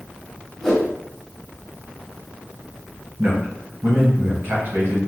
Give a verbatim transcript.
Note: women who have captivated